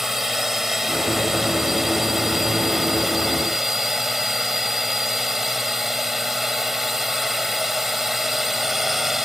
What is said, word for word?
(no speech)